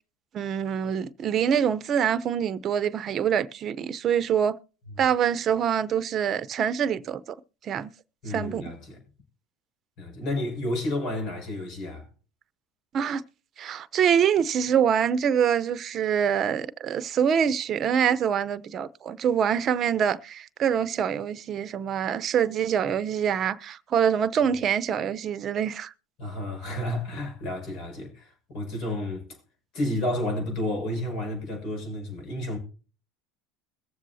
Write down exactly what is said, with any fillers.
嗯，离那种自然风景多的地方还有点儿距离，所以说大部分时候啊都是城市里走走，这样子散嗯，步了解了解。那你游戏都玩哪些游戏啊？啊。最近其实玩这个就是呃 Switch、N S 玩的比较多，就玩上面的各种小游戏，什么射击小游戏啊，或者什么种田小游戏之类的。啊哈，了解了解。我这种自己倒是玩的不多，我以前玩的比较多是那个什么英雄。